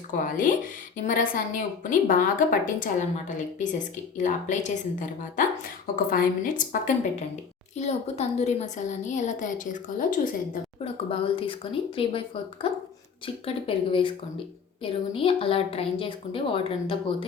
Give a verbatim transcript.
చేసుకోవాలి. నిమ్మరసాన్ని ఉప్పుని బాగా పట్టించాలన్నమాట లెగ్ పీసెస్కి. ఇలా అప్లై చేసిన తర్వాత ఒక ఫైవ్ మినిట్స్ పక్కన పెట్టండి. ఈలోపు తందూరి మసాలాని ఎలా తయారు చేసుకోవాలో చూసేద్దాం. ఇప్పుడు ఒక బౌల్ తీసుకొని త్రీ బై ఫోర్త్ కప్ చిక్కటి పెరుగు వేసుకోండి. పెరుగుని అలా డ్రైన్ చేసుకుంటే వాటర్ అంతా పోతే